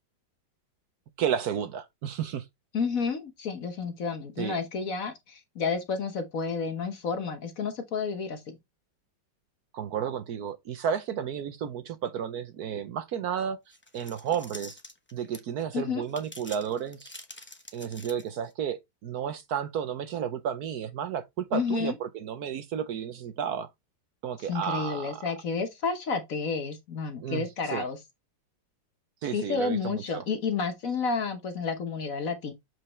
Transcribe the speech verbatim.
que la segunda. Ujú, sí, definitivamente. No, Sí, es que ya ya después no se puede, no hay forma, es que no se puede vivir así. concuerdo contigo. Y sabes que también he visto muchos patrones, eh, más que nada en los hombres, de que tienden a ser muy Ujú, manipuladores en el sentido de que, ¿sabes que no es tanto, no me eches la culpa a mí, es más la culpa tuya ujú. porque no me diste lo que yo necesitaba? Como que, Es increíble, o sea, ah, qué desfachatez, mano, qué mm, sí, descarados. sí, Sí sí, se lo he ve visto mucho, mucho. y y más en la, pues, en la comunidad latina.